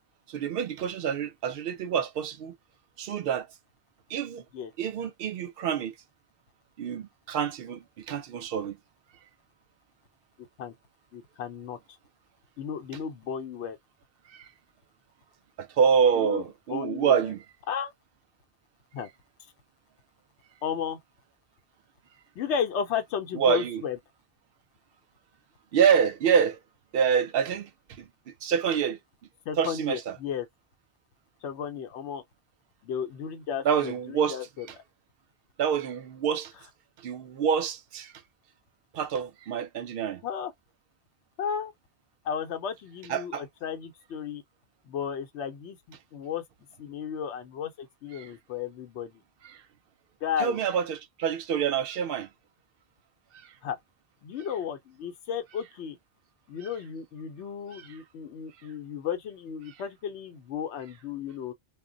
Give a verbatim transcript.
So they make the questions as, re- as relatable as possible so that if Yeah. even if you cram it, you can't even you can't even solve it. You can you cannot. You know they know boy well. At They know all. Who, boy who are well. you? Ah Omo. You guys offered something Who are called you? swep. Yeah, yeah. Uh, I think it- it- second year, third Second year, semester. yes. Second year, Omo. They during that That was the swep, during that worst. swep. That was the worst. The worst part of my engineering. Ah, ah. I was about to give I, you I, a tragic story, but it's like this worst scenario and worst experience is for everybody. Tell me Guys, about your tragic story, and I'll share mine. ha, do you know what? They said, okay, you know, you, you do, you, you, you, you, you virtually, you, you practically go and do, you know,